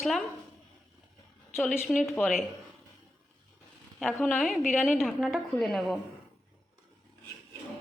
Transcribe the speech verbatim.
আসলাম চল্লিশ মিনিট পরে। এখন আমি বিরিয়ানির ঢাকনাটা খুলে নেব।